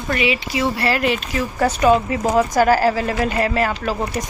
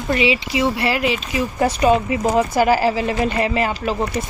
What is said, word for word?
red cube है, red cube का stock भी बहुत सारा अवेलेबल है, मैं आप लोगों के